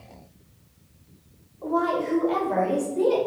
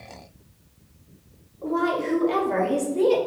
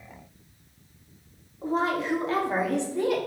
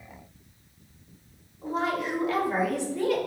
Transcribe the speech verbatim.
Why, whoever is this?